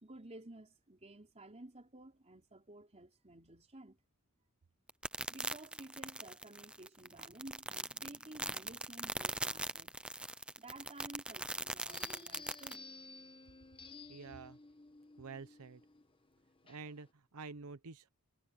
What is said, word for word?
Good listeners gain silent support, and support helps mental strength. Big Boss teaches uh, communication balance, and speaking and listening both matter. That balance helps in uh, real life too. Yeah, well said. And I notice